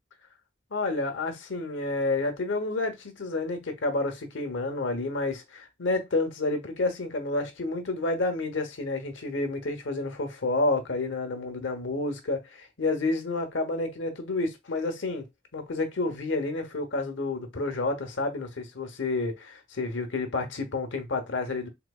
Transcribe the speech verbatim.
Olha, assim, eh, já teve alguns artistas aí, né, que acabaram se queimando ali, mas não é tantos ali, porque assim, Camilo, acho que muito vai da mídia, assim, né? A gente vê muita gente fazendo fofoca aí na- no mundo da música, e às vezes não acaba, né, que não é tudo isso. Mas assim, uma coisa que eu vi ali, né, foi o caso do, do Projota, sabe? Não sei se você, você viu que ele participou um tempo atrás ali